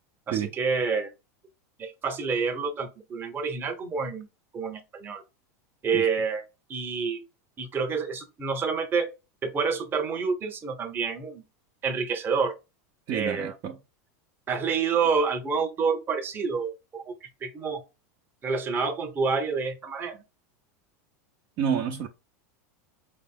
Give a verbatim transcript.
Así Sí. que es fácil leerlo tanto en tu lengua original como en, como en español. Listo. Eh, y, y creo que eso no solamente te puede resultar muy útil, sino también enriquecedor. Sí, te eh, agradezco. ¿Has leído algún autor parecido o que esté como relacionado con tu área de esta manera? No, no solo